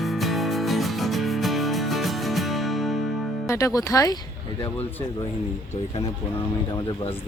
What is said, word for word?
এটা কোথায়? এটা বলছে রোহিণী। তো এখানে পনেরো মিনিট আমাদের বাস